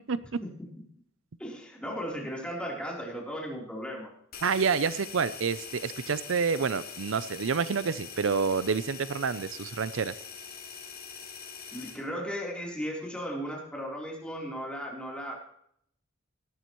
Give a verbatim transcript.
No, pero si quieres cantar, canta, yo no tengo ningún problema. Ah, ya, ya sé cuál. Este, escuchaste, bueno, no sé, yo imagino que sí, pero de Vicente Fernández, sus rancheras. Creo que eh, sí he escuchado algunas, pero ahora mismo no la, no la,